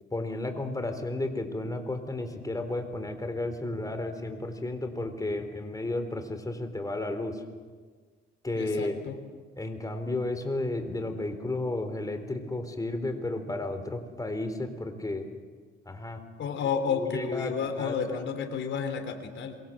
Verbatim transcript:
ponían la comparación de que tú en la costa ni siquiera puedes poner a cargar el celular al cien por ciento porque en medio del proceso se te va la luz. Exacto. Que en cambio eso de, de los vehículos eléctricos sirve, pero para otros países porque, ajá, O, o, o que tú ibas, o de pronto que tú ibas en la capital.